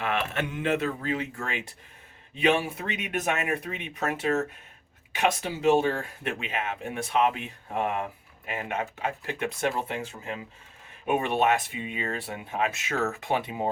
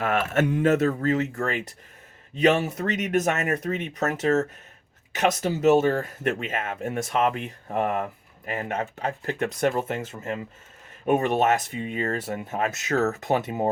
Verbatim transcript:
Uh, another really great young three D designer, three D printer, custom builder that we have in this hobby. Uh, and I've, I've picked up several things from him over the last few years, and I'm sure plenty more